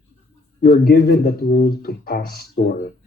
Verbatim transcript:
You're given the tool to pastor.